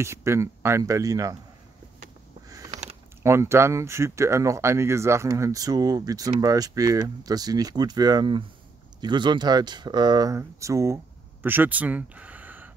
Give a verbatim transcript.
Ich bin ein Berliner. Und dann fügte er noch einige Sachen hinzu, wie zum Beispiel, dass sie nicht gut wären, die Gesundheit äh, zu beschützen